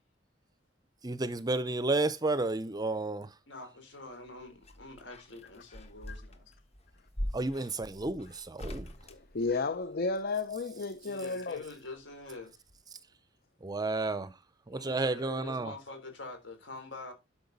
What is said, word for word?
You think it's better than your last spot, or you? Uh... Nah, for sure. I'm, I'm, I'm actually in Saint Louis now. Oh, you in Saint Louis? So. Yeah, I was there last week. Yeah, it was just in here. Wow. What y'all had going on? This motherfucker tried to come by